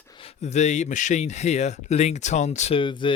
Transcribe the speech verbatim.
the machine here linked onto the